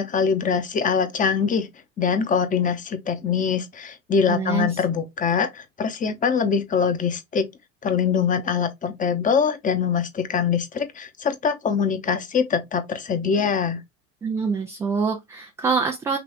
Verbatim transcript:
Kalibrasi alat canggih dan koordinasi teknis. Di lapangan Jelas. terbuka, persiapan lebih ke logistik, perlindungan alat portable, dan memastikan listrik serta komunikasi tetap tersedia. Ah, masuk. Kalau astronot